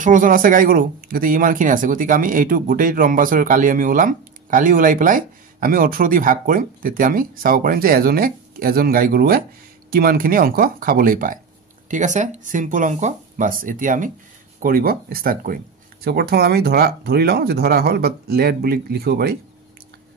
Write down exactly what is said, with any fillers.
ষোলোজন আছে গাই গৰু গতি ইমানখিনি আছে গতিকে আমি এইটো গোটেই ৰম্বাসৰ কালি আমি ওলাম কালি ওলাই পেলাই আমি ওঠৰ দি ভাগ কৰিম তেতিয়া আমি চাব পাৰিম যে এজনে এজন গাই গৰুৱে কিমানখিনি অংক খাবলৈ পায় ঠিক আছে সিম্পল অংক বাস এতিয়া আমি কৰিব স্টার্ট কৰিম সো প্ৰথম আমি ধৰা ধৰি লওঁ যে ধৰা হল বা লেট বুলি লিখিব পাৰি